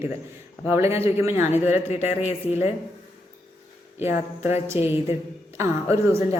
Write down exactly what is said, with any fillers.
ഇത്. അപ്പോൾ അവളിങ്ങനെ ചോദിക്കുമ്പോൾ ഞാനിതുവരെ ത്രീ ടയർ എ സിയിൽ യാത്ര ചെയ്ത് ആ ഒരു ദിവസം